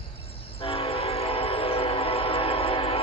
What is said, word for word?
(no speech)